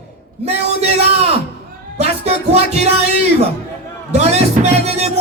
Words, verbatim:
Mais on est là, parce que quoi qu'il arrive, dans les semaines et les mois,